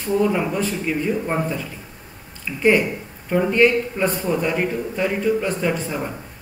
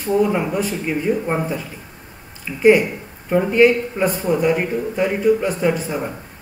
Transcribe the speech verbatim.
four numbers should give you one hundred thirty. Okay, twenty-eight plus four, thirty-two, thirty-two plus thirty-seven.